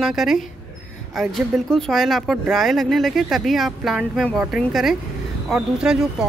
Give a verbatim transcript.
ना करें। जब बिल्कुल सॉइल आपको ड्राई लगने लगे तभी आप प्लांट में वाटरिंग करें। और दूसरा जो